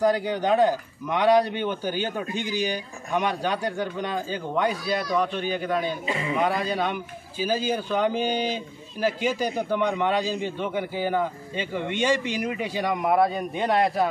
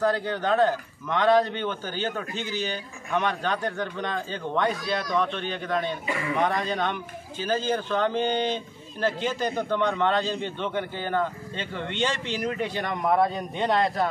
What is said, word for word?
तारीख दाड़े महाराज भी वो तो रही तो ठीक रही है हमारे जाते तरफ ना एक वॉइस जाए तो आचो रही है के दाने महाराज ने हम चिन्हजी स्वामी ने कहते तो तुम्हारे महाराज भी दो करके ना एक वीआईपी इनविटेशन हम महाराज देना आया था।